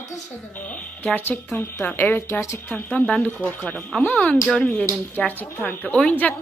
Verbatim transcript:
Gerçek tanktan. Evet, gerçek tanktan ben de korkarım. Aman görmeyelim gerçek tankı. Oyuncak